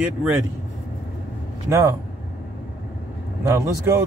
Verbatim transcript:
Get ready. Now, now let's go